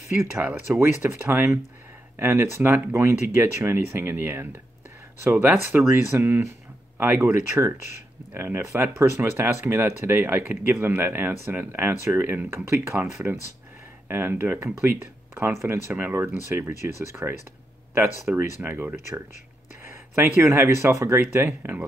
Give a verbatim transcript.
futile. It's a waste of time, and it's not going to get you anything in the end. So that's the reason I go to church. And if that person was to ask me that today, I could give them that answer in complete confidence, and uh, complete confidence in my Lord and Savior Jesus Christ. That's the reason I go to church. Thank you, and have yourself a great day, and we'll